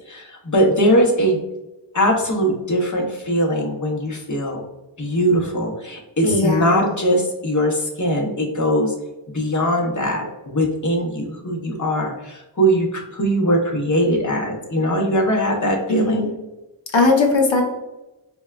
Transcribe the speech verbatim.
But there is a absolute different feeling when you feel beautiful. It's Yeah. not just your skin, it goes beyond that within you, who you are, who you c who you were created as, you know? You ever had that feeling? Mhm. a hundred percent.